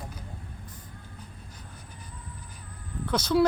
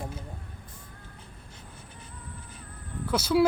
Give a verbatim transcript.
그 숙내